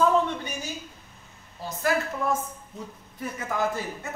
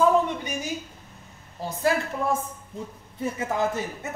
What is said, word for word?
صالون مبليني en cinq places وفيه قطعتين.